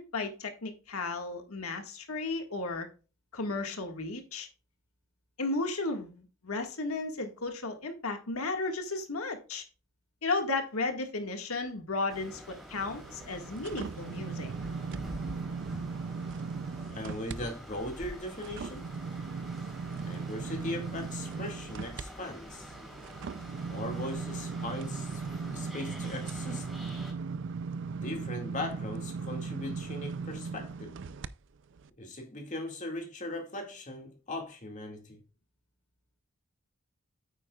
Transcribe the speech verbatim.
by technical mastery or commercial reach, emotional resonance and cultural impact matter just as much. You know, that redefinition broadens what counts as meaningful music. And with that broader definition, diversity of expression expands. More voices find s- space to exist. Different backgrounds contribute unique perspective. Music becomes a richer reflection of humanity.